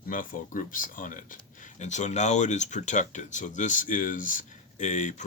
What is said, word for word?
methyl groups on it. And so now it is protected. So this is a